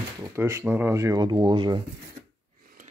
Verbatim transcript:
To też na razie odłożę.